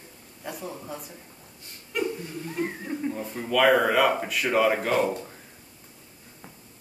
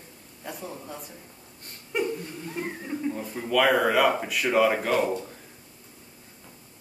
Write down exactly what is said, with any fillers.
That's a little closer. Well, if we wire it up, it should ought to go.